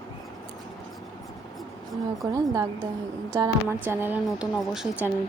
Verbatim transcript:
করে দাগ দেওয়া হয়ে গেছে। যারা আমার চ্যানেলে নতুন অবশ্যই চ্যানেল